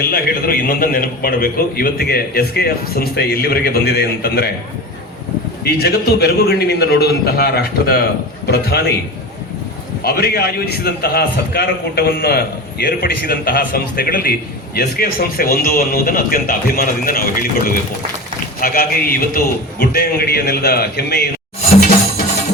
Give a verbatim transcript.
ಎಲ್ಲ ಹೇಳಿದ್ರು ಇನ್ನೊಂದನ್ನು ನೆನಪು ಮಾಡಬೇಕು. ಇವತ್ತಿಗೆ ಎಸ್ ಕೆ ಎಫ್ ಸಂಸ್ಥೆ ಎಲ್ಲಿವರೆಗೆ ಬಂದಿದೆ ಅಂತಂದ್ರೆ, ಈ ಜಗತ್ತು ಬೆರಗುಗಣ್ಣಿನಿಂದ ನೋಡುವಂತಹ ರಾಷ್ಟ್ರದ ಪ್ರಧಾನಿ ಅವರಿಗೆ ಆಯೋಜಿಸಿದಂತಹ ಸತ್ಕಾರ ಕೂಟವನ್ನ ಏರ್ಪಡಿಸಿದಂತಹ ಸಂಸ್ಥೆಗಳಲ್ಲಿ ಎಸ್ ಕೆ ಎಫ್ ಸಂಸ್ಥೆ ಒಂದು ಅನ್ನುವುದನ್ನು ಅತ್ಯಂತ ಅಭಿಮಾನದಿಂದ ನಾವು ಹೇಳಿಕೊಳ್ಳಬೇಕು. ಹಾಗಾಗಿ ಇವತ್ತು ಗುಡ್ಡೆ ಅಂಗಡಿಯ ನೆಲದ ಹೆಮ್ಮೆ